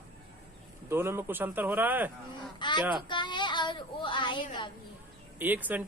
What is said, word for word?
दोनों में कुछ अंतर हो रहा है? आ क्या? चुका है और वो आएगा भी। एक सेंटीमीटर